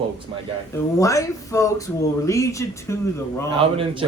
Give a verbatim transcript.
folks, my guy. The white folks will lead you to the wrong way.